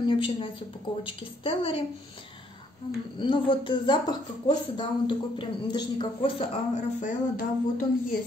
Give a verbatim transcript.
Мне вообще нравятся упаковочки Stellary. Ну вот запах кокоса, да, он такой прям, даже не кокоса, а Рафаэлло, да, вот он есть.